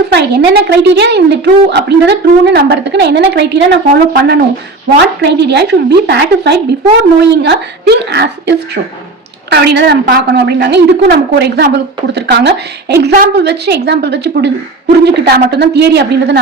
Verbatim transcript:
என்னென்ன கிரைட்டீரியா இந்த ட்ரூ அப்படின்றத ட்ரூன்னு நம்புறதுக்கு நான் என்னென்ன கிரைட்டீரியா நான் ஃபாலோ பண்ணணும், what criteria should be satisfied before knowing a thing as is true அப்படின்றத நம்ம பார்க்கணும் அப்படின்னாங்க. இதுக்கும் நமக்கு ஒரு எக்ஸாம்பிள் கொடுத்துருக்காங்க. எக்ஸாம்பிள் வச்சு எக்ஸாம்பிள் வச்சு புரிஞ்சுக்கிட்டா மட்டும்தான் தியரி அப்படின்றத